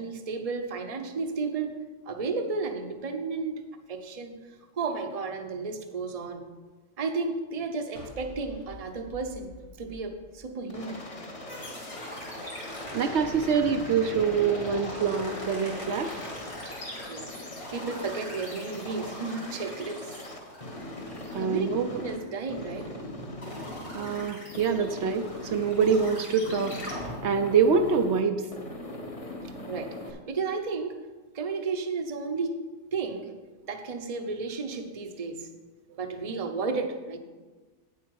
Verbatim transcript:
stable, financially stable, available and independent, affection. Oh my god, and the list goes on. I think they are just expecting another person to be a superhuman. Like as you said, if you show one flaw, the red flag. People forget their main needs. Checklists. Communication is dying, right? Uh, yeah, that's right. So nobody wants to talk and they want our vibes. Right. Because I think communication is the only thing that can save relationship these days. But we avoid it like